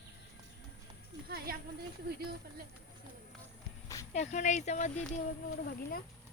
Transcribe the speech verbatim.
এখন এই যে আমার দিদি ভাগিনা